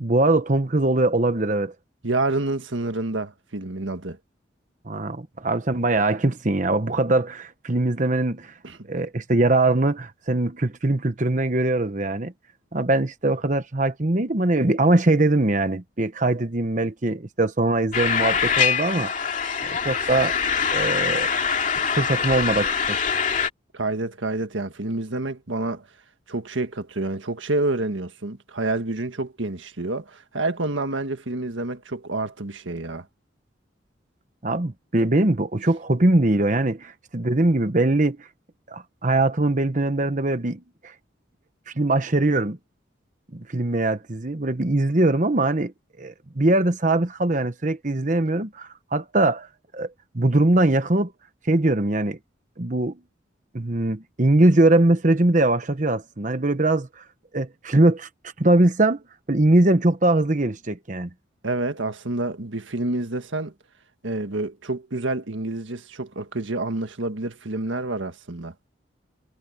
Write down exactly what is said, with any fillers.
Bu arada Tom Cruise oluyor, olabilir, evet. Yarının Sınırında filmin adı. Ha, abi sen bayağı hakimsin ya. Bu kadar film izlemenin e, işte yararını senin kült, film kültüründen görüyoruz yani. Ama ben işte o kadar hakim değilim. Hani bir, ama şey dedim yani. Bir kaydedeyim, belki işte sonra izlerim muhabbeti oldu ama çok da e, fırsatım olmadı açıkçası. Kaydet kaydet, yani film izlemek bana çok şey katıyor. Yani çok şey öğreniyorsun. Hayal gücün çok genişliyor. Her konudan bence film izlemek çok artı bir şey ya. Abi be- benim bu o çok hobim değil o. Yani işte dediğim gibi belli hayatımın belli dönemlerinde böyle bir film aşeriyorum. Film veya dizi. Böyle bir izliyorum ama hani e, bir yerde sabit kalıyor. Yani sürekli izleyemiyorum. Hatta e, bu durumdan yakınıp şey diyorum yani, bu hmm, İngilizce öğrenme sürecimi de yavaşlatıyor aslında. Hani böyle biraz e, filme tut- tutunabilsem böyle İngilizcem çok daha hızlı gelişecek yani. Evet, aslında bir film izlesen e, böyle çok güzel, İngilizcesi çok akıcı, anlaşılabilir filmler var aslında.